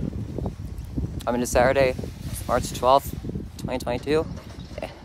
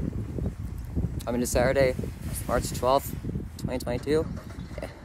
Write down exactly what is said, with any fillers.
I mean, it's Saturday, March twelfth, twenty twenty-two.